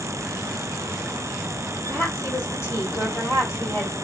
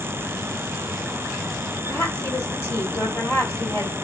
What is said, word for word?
Perhaps he was fatigued, or perhaps he had